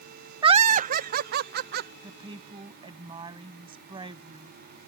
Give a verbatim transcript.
The people admiring his bravery